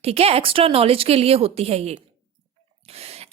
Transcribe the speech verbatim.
ठीक है, extra knowledge के लिए होती है ये।